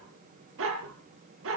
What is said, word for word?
(no speech)